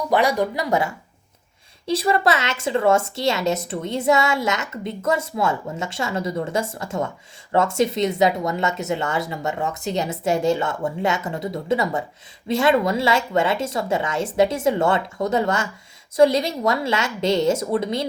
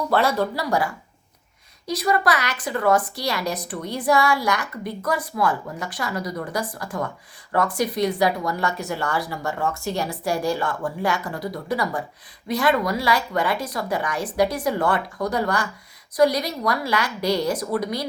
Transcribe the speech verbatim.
ಭಾಳ ದೊಡ್ಡ ನಂಬರಾ? Eshwarappa ಆಕ್ಸ್ಡ್ ರಾಸ್ಕಿ and S to is a lac big R small? ಒಂದು ಲಕ್ಷ ಅನ್ನೋದು ದೊಡ್ಡದ ಅಥವಾ? Roxy feels that one lac is a large number. ರಾಕ್ಸಿಗೆ ಅನಿಸ್ತಾ ಇದೆ ಲಾ ಒನ್ ಲ್ಯಾಕ್ ಅನ್ನೋದು ದೊಡ್ಡ number. We had one lac varieties of the rice, that is a lot, ಹೌದಲ್ವಾ? So living one lac days wood ಮೀನ್